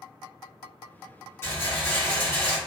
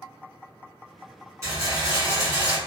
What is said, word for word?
(no speech)